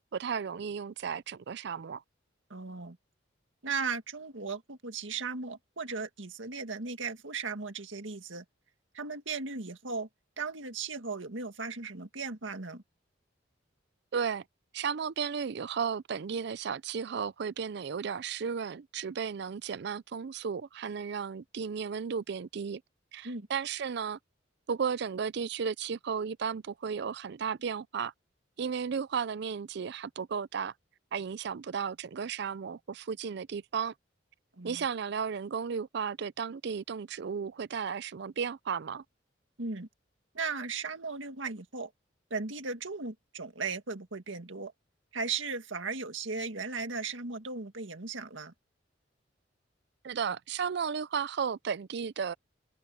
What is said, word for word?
不太容易用在整个沙漠。哦，那中国库布齐沙漠或者以色列的内盖夫沙漠这些例子，它们变绿以后，当地的气候有没有发生什么变化呢？对，沙漠变绿以后，本地的小气候会变得有点儿湿润，植被能减慢风速，还能让地面温度变低。嗯，但是呢，不过整个地区的气候一般不会有很大变化，因为绿化的面积还不够大，还影响不到整个沙漠或附近的地方。你哦，想聊聊人工绿化对当地动植物会带来什么变化吗？嗯，那沙漠绿化以后，本地的动物种类会不会变多？还是反而有些原来的沙漠动物被影响了？是的，沙漠绿化后，本地的